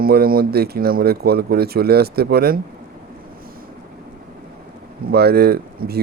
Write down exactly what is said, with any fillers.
নম্বরের মধ্যে একটি নম্বরে কল করে চলে আসতে পারেন। বাইরের ভিউ